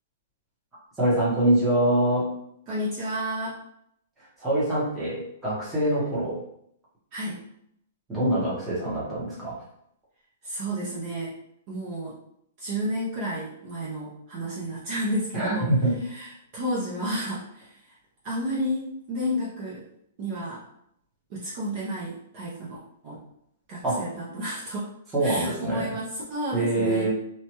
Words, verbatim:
沙織さん、こんにちは。こんにちは。沙織さんって学生の頃、はい。どんな学生さんだったんですか？そうですね。もうじゅうねんくらい前の話になっちゃうんですけど、当時はあまり勉学には打ち込んでないタイプの学あ、生だったなと そうなんです思いね。ます。そうですえー、ね。